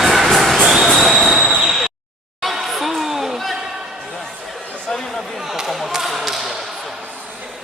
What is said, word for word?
Фу.